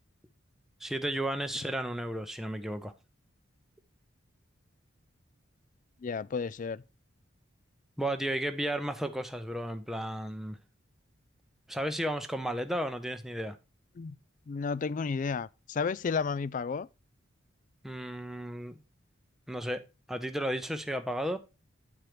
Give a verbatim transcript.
Siete yuanes serán un euro, si no me equivoco. Ya, puede ser. Buah, tío, hay que pillar mazo cosas, bro. En plan. ¿Sabes si vamos con maleta o no tienes ni idea? No tengo ni idea. ¿Sabes si la mami pagó? Mm, no sé. ¿A ti te lo ha dicho si ha pagado?